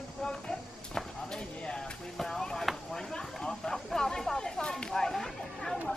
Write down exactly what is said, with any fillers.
Ở đây vậy à, phim nào bay được mấy? Không, không, không, vậy.